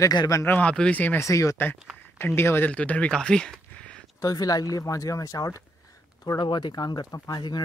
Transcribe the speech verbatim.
घर बन रहा है वहाँ पे भी सेम ऐसे ही होता है, ठंडी हवा चलती है उधर भी काफ़ी। तो फिलहाल के लिए पहुँच गया मैं शाउट, थोड़ा बहुत ही काम करता हूँ, पाँच एक मिनट